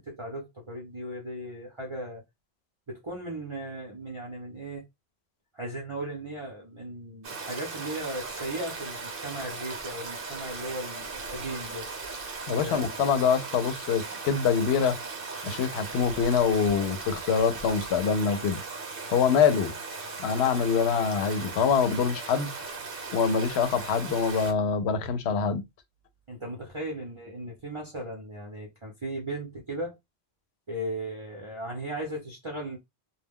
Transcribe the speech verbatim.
العادات والتقاليد دي، وهي دي حاجة بتكون من من يعني من إيه، عايزين نقول إن هي من الحاجات اللي هي سيئة في المجتمع البيئي أو المجتمع اللي هو القديم ده. يا باشا المجتمع ده اصلا بص كدبة كبيرة عشان يتحكموا فينا وفي اختياراتنا ومستقبلنا وكده. هو ماله، انا اعمل اللي انا عايزه طالما ما بضرش حد وماليش علاقة بحد وما ب- برخمش على حد. أنت متخيل إن إن في مثلا يعني كان في بنت كده، إيه، يعني هي عايزة تشتغل